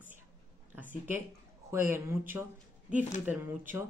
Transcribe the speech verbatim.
Así que jueguen mucho, disfruten mucho